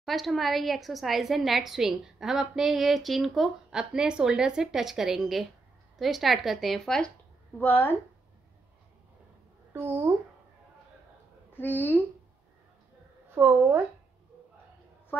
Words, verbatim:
First हमारा ये exercise है नेट स्विंग। हम अपने ये चिन को अपने शोल्डर से टच करेंगे। तो ये स्टार्ट करते हैं। First one two three four